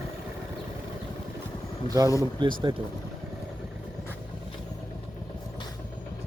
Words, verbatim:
যাওয়ার মতো প্লেস নাই তো।